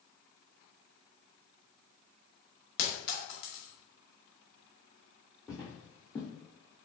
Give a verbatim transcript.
(no speech)